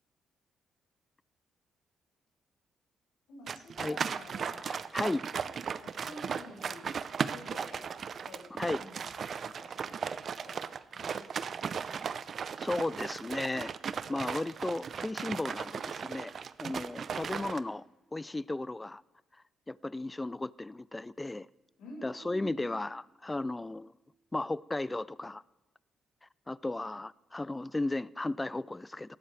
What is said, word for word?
はい。はい。はい。そうですね。まあ、割と食いしん坊なんでですね、あの、食べ物の美味しいところが、やっぱり印象に残ってるみたいで、だからそういう意味では、あの、まあ、北海道とか、あとは、あの、全然反対方向ですけど、